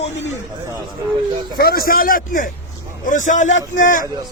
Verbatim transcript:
المؤمنين. فرسالتنا رسالتنا